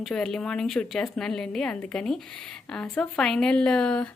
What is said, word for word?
కొంచెం early morning shoot చేస్తున్నానులేండి అందుకని. So final